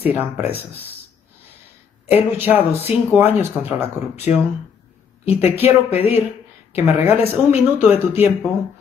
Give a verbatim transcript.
irán presas. He luchado cinco años contra la corrupción y te quiero pedir que me regales un minuto de tu tiempo